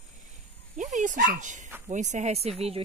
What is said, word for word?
E é isso, gente. Vou encerrar esse vídeo